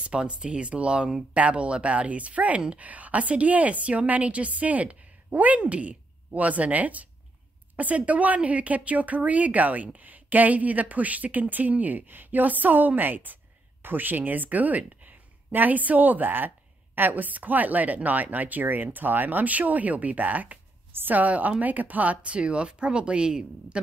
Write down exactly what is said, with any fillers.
response to his long babble about his friend, I said, yes, your manager said, Wendy, wasn't it? I said, the one who kept your career going, gave you the push to continue, your soulmate. Pushing is good. Now, he saw that. It was quite late at night, Nigerian time. I'm sure he'll be back. So I'll make a part two of probably the